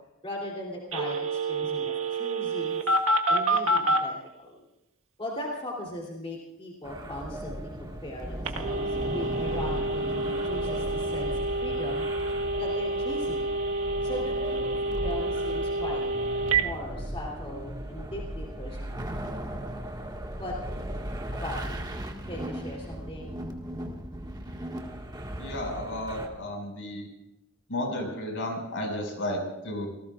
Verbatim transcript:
rather than the quiet experiencing of choosing and living authentically. Well, that focuses make people constantly compare themselves, which ironically reduces the sense of freedom that they're chasing. So the true freedom seems quieter, more subtle, and deeply personal. But, but, can you share something? Yeah, about um the modern freedom, I just like to